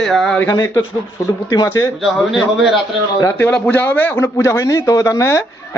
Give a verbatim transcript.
আর এখানে একটা ছোট ছোট প্রতিমা আছে, রাত্রিবেলা পূজা হবে, এখনো পূজা হয়নি, তো তার